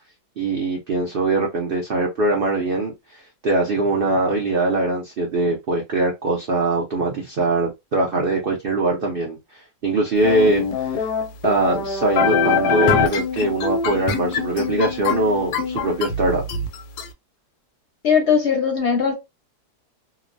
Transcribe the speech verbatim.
y pienso que de repente saber programar bien te da así como una habilidad de la gran siete, puedes crear cosas, automatizar, trabajar desde cualquier lugar también. Inclusive ah, sabiendo tanto que que uno va a poder armar su propia aplicación o su propio startup. Cierto, cierto, tenés razón.